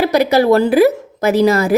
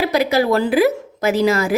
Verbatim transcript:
பெருக்கல் ஒன்று பதினாறு.